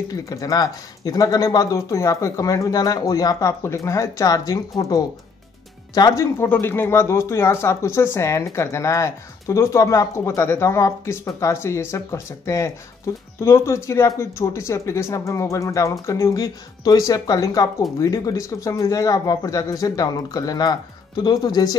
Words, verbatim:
Click कर देना है। इतना करने के बाद दोस्तों यहाँ पे कमेंट में जाना है और यहाँ पे आपको लिखना है चार्जिंग फोटो। चार्जिंग फोटो लिखने के बाद दोस्तों यहाँ से आपको इसे सेंड कर देना है। तो दोस्तों अब मैं आपको बता देता हूँ आप किस प्रकार से ये सब कर सकते हैं। तो, तो दोस्तों इसके लिए आपको एक छोटी सी एप्लीकेशन अपने मोबाइल में डाउनलोड करनी होगी। तो इस ऐप का लिंक आपको वीडियो के डिस्क्रिप्शन में मिल जाएगा, आप वहाँ पर जाकर इसे डाउनलोड कर लेना। तो दोस्तों जैसे